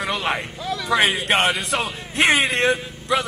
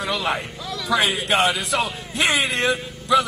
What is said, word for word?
Life. Praise God. And so here it is, brother.